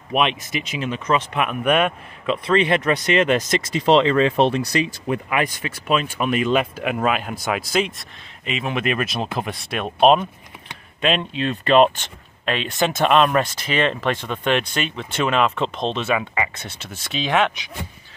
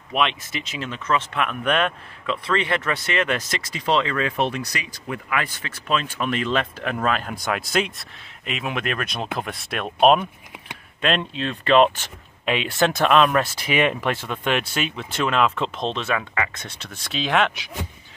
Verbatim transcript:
white stitching in the cross pattern there. Got three headrests here. They're sixty forty rear folding seats with ISOFIX points on the left and right hand side seats, even with the original cover still on. Then you've got a centre armrest here in place of the third seat with two and a half cup holders and access to the ski hatch.